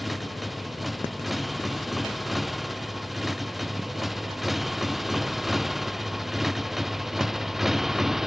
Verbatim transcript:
(no speech)